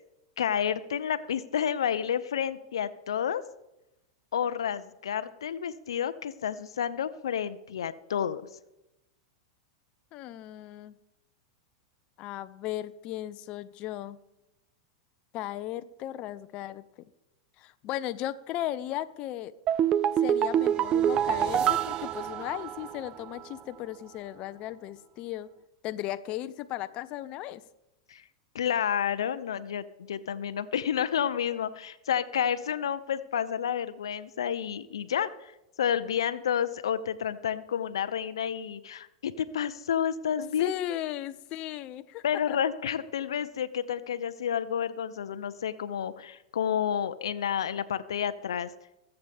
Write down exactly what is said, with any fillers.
¿Caerte en la pista de baile frente a todos o rasgarte el vestido que estás usando frente a todos? Hmm, a ver, pienso yo, caerte o rasgarte. Bueno, yo creería que sería mejor uno caerse porque pues uno, ay, sí, se lo toma chiste, pero si se le rasga el vestido, tendría que irse para la casa de una vez. Claro, no, yo, yo también opino lo mismo. O sea, caerse uno pues pasa la vergüenza y, y ya, se olvidan todos o te tratan como una reina y ¿qué te pasó? ¿Estás bien? Sí, sí. Pero rascarte el vestido, ¿qué tal que haya sido algo vergonzoso? No sé, como, como en la, en la parte de atrás.